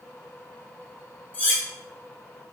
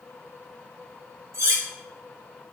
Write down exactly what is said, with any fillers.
(no speech)